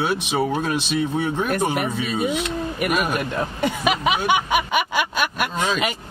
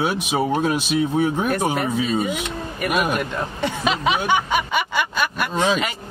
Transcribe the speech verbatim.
good, so we're gonna see if we agree with those reviews. It yeah. looked good though. Looked good. All right. And